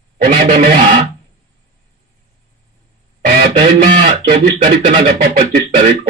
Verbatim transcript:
Wala ba nawa? Uh, tahun na chobis tarik ka na gapa pachis tarik